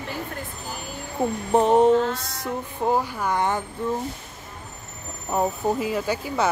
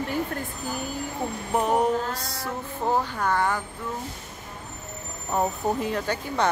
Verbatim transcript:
Bem fresquinho. Com bolso forrado. Ó, o forrinho até aqui embaixo.